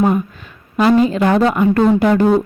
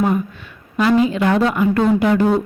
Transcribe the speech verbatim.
అని రాధ అంటూ ఉంటాడు.